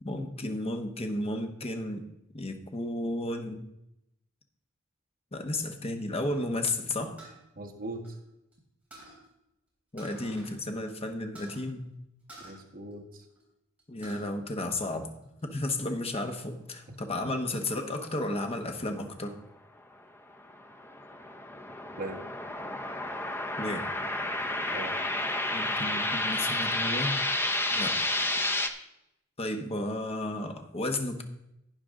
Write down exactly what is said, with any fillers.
ممكن ممكن ممكن يكون. لا، نسأل تاني الأول. ممثل صح؟ مظبوط. وقديم في زمن الفن القديم. مظبوط. يا لو طلع صعب أصلا مش عارفه. طب عمل مسلسلات أكتر ولا عمل أفلام أكتر؟ لا. ليه؟ ممكن يكون مثلا هو. لا. طيب آه، وزنه ك-